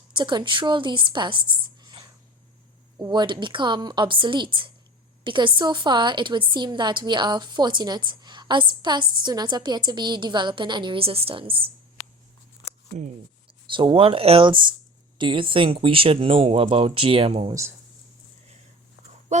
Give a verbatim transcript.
to control these pests would become obsolete, because so far it would seem that we are fortunate as pests do not appear to be developing any resistance. Hmm. So what else do you think we should know about G M Os?